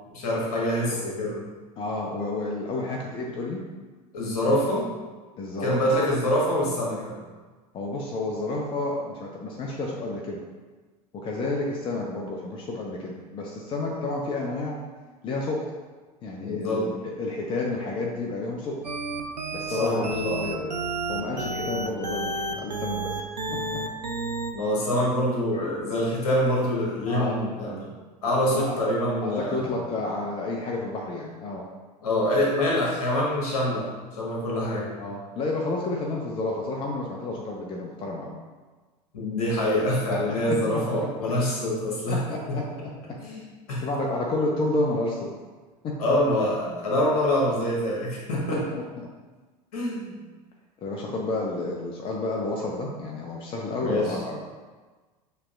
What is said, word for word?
مش عارف حاجة هس كده. اه، واول حاجه كانت ايه بتقول لي؟ الزرافة. كان بقى الزرافه. لك الزرافة والسمكة. هو بص، هو الزرافه مش عارف- ما سمعتش فيها صوت قبل كده، وكذلك السمك برضه ما سمعتش صوت قبل كده. بس السمك طبعا في انواع ليها صوت، يعني بالظبط. ال- الحيتان والحاجات دي يبقى ليهم صوت. بس هو صح ما قالش بالظبط. ال... هو ما قالش الحيتان برضه الراجل، قال السمك بس. ما هو السمك برضو زي الحيتان برضو اه، ليهم يعني أعلى صوت اه، تقريبا. قصدك يطلق على اي حاجه في البحر يعني. اه. اه أي- إن هي حيوان شاملة شاملة كل حاجة. اه، لا يبقى خلاص كده خلينا في الزرافه. صراحه عمري ما سمعت لها صوت قبل كده، محترمه قوي. دي حقيقة فعلا، هي الزرافة ملهاش صوت أصلا. شوف، على على كل الطول ده وملهاش صوت. اه ما أنا أول مرة أعرف زي زيك. طب يا باشا، خد بقى ال- السؤال بقى الوسط ده، يعني هو مش سهل قوي ولا صعب ماشي. قوي.